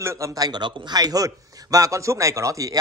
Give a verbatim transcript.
lượng âm thanh của nó cũng hay hơn. Và con súp này của nó thì